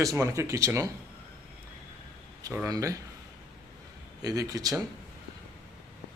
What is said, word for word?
ఇది మనకి కిచెను చూడండి, ఇది కిచెన్.